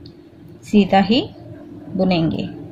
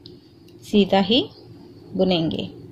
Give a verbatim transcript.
सीधा ही बुनेंगे।